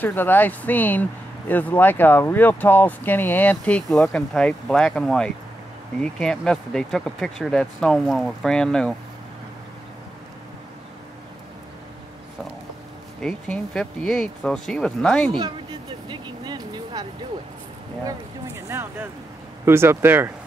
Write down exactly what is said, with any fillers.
that I've seen is like a real tall, skinny, antique looking type, black and white. You can't miss it. They took a picture of that stone when it was brand new. So, eighteen fifty-eight, so she was ninety. Whoever did the digging then knew how to do it. Yeah. Whoever's doing it now doesn't. Who's up there?